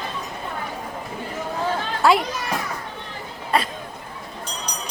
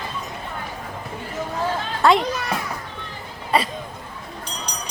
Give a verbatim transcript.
Ay!